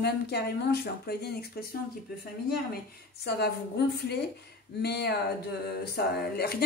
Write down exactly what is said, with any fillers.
Même carrément, je vais employer une expression un petit peu familière, mais ça va vous gonfler, mais euh, de, ça, rien